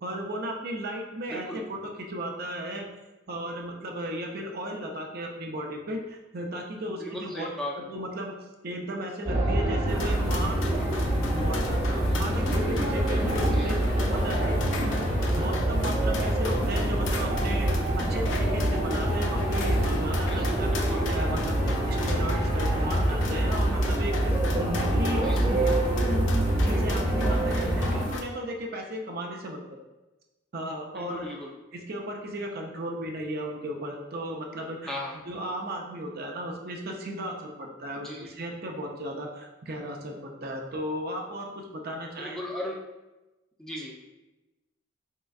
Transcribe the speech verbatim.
और वो ना अपनी लाइफ में ऐसे बिल्कुल। फ़ोटो खिंचवाता है और मतलब या फिर ऑयल लगा के अपनी बॉडी पे अ, ताकि जो उसकी बिल्कुल जो सही बॉडी कहा है आपने। वो मतलब एकदम ऐसे लगती है जैसे वो एक महान मतलब महान एक सेलिब्रिटी के मतलब फेस को बना है कि बहुत कम मात्रा में ऐसे होते हैं जो मतलब अपने अच्छे तरीके से बनाते हैं जो कि अ, अलग-अलग होते हैं मतलब स्टेरॉइड्स का इस्तेमाल करते हैं और मतलब एक नकली उम, चीज़ें अपनी बनाते रहते हैं। तो उन्हें तो देखिए पैसे कमाने से मतलब है। अ, बिल्कुल, और बिल्कुल। इसके ऊपर किसी का कंट्रोल भी नहीं है उनके ऊपर, तो मतलब हाँ, हाँ। जो आम आदमी होता है ना, उसपे इसका सीधा असर पड़ता है, उनकी जी। सेहत पे बहुत ज़्यादा गहरा असर पड़ता है। तो आप और कुछ बताना चाहें? बिल्कुल और जी, जी।